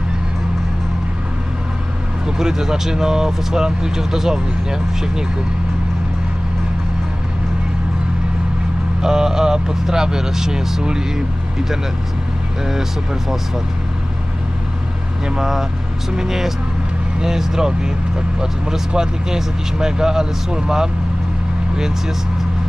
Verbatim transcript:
w kukurydze, znaczy no fosforan pójdzie w dozownik, nie? W siewniku. A, a pod trawy rozsieje sól i, i ten y, superfosfat. Nie ma, w sumie nie jest, nie jest drogi, tak, może składnik nie jest jakiś mega, ale sól mam, więc jest